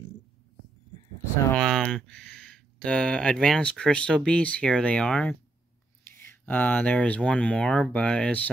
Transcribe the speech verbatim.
So, um, the advanced crystal beasts, here they are. Uh, there is one more, but it's